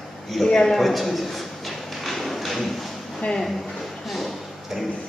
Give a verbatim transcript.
Y lo que he puesto es terrible. Terrible.